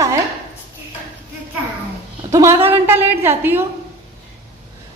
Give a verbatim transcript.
है तुम आधा घंटा लेट जाती हो।